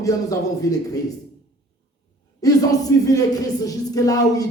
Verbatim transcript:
Combien nous avons vu les Christ. Ils ont suivi les Christ jusque là où ils